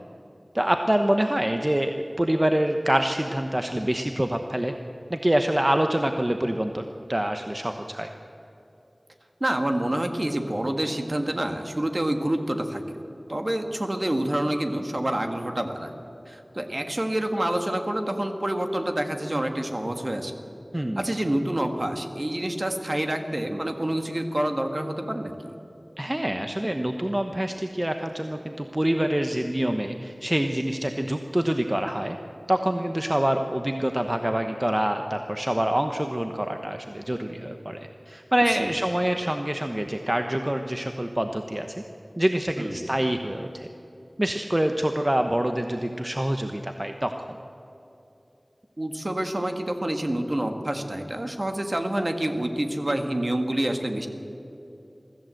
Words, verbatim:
তো আপনার মনে হয় যে পরিবারের কার সিদ্ধান্তে আসলে বেশি প্রভাব ফেলে? নাকি আসলে আলোচনা করলে পরিবর্তনটা আসলে সহজ হয়? না, আমার মনে হয় কি যে বড়দের সিদ্ধান্তে না শুরুতে ওই গুরুত্বটা থাকে। তবে ছোটদের উদাহরণে কিন্তু সবার আগ্রহটা বাড়ায়। তো একসঙ্গে এরকম আলোচনা করলে তখন পরিবর্তনটা দেখা যায় যে অনেকটাই সহজ হয়ে আসে। হুম। আচ্ছা, যে নতুন অভ্যাস এই জিনিসটা স্থায়ী রাখতে মানে কোনো কিছু কি করা দরকার হতে পারে নাকি? হ্যাঁ, আসলে নতুন অভ্যাস টিকিয়ে রাখার জন্য কিন্তু পরিবারের যে নিয়মে সেই জিনিসটাকে যুক্ত যদি করা হয়, তখন কিন্তু সবার অভিজ্ঞতা ভাগাভাগি করা, তারপর সবার অংশগ্রহণ করাটা আসলে জরুরি হয়ে পড়ে। মানে জি। সময়ের সঙ্গে, সঙ্গে যে কার্যকর যে সকল পদ্ধতি আছে, জিনিসটা কিন্তু হুম। স্থায়ী হয়ে ওঠে। বিশেষ করে ছোটরা বড়দের যদি একটু সহযোগিতা পায় তখন। উৎসবের সময় কি তখন এই যে নতুন অভ্যাসটা এটা সহজে চালু হয় নাকি ঐতিহ্যবাহী নিয়মগুলি আসলে বেশি